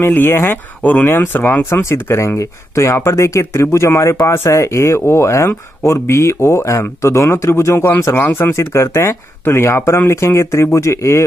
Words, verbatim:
में लिए हैं और उन्हें हम सर्वांग सम सिद्ध करेंगे। तो यहाँ पर देखिए त्रिभुज हमारे पास है ए ओ एम और बी ओ एम, तो दोनों त्रिभुजों को हम सर्वांग सम सिद्ध करते हैं। तो यहाँ पर हम लिखेंगे त्रिभुज ए